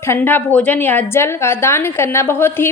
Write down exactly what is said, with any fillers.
ठंडा भोजन या जल का दान करना बहुत ही